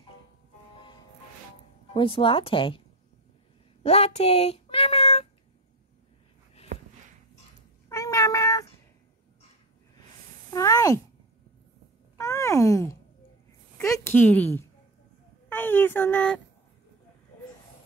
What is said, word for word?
Where's Latte? Latte! Mama! Hi, Mama! Hi! Hi! Good kitty! Hi, Hazelnut!